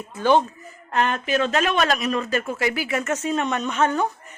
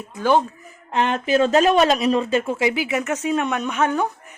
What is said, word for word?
itlog. Uh, pero dalawa lang in order ko kaibigan kasi naman mahal no.